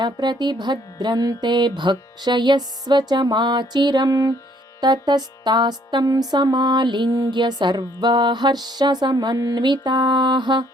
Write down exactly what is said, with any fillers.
प्रतिभद्रन्ते भक्षयस्व च माचिरं ततस्तास्तं समालिङ्ग्य सर्वा हर्षसमन्विताः।